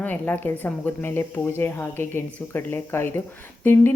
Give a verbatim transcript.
ಎಲ್ಲ ಕೆಲಸ ಮುಗಿದ ಮೇಲೆ ಪೂಜೆ ಹಾಗೆ ಗೆಣಸು ಕಡಲೆಕಾಯ್ದು ತಿಂಡಿ